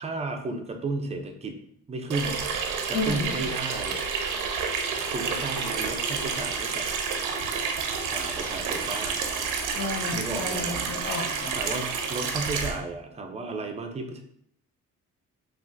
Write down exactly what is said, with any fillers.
ถ้าคุณกระตุ้นเศรษฐกิจไม่ขึ้น กระตุ้นอือฮึไม่ได้ คุณก็ต้องลดค่าใช้จ่ายให้กับ อ่า ประชาชนบ้าง อา นึกใอชอก่ไหมครับ? นึกออก ถามว่าลดค่าใช้จ่ายอะ ถามว่าอะไรบ้างที่ พ ช